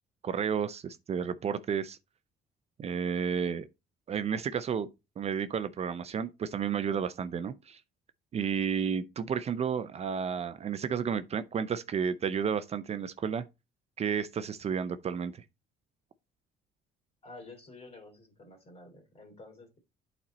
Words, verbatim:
correos, este, reportes. eh, en este caso me dedico a la programación, pues también me ayuda bastante, ¿no? Y tú, por ejemplo, ah, en este caso que me pla- cuentas que te ayuda bastante en la escuela, ¿qué estás estudiando actualmente? Ah, yo estudio negocios internacionales. Entonces,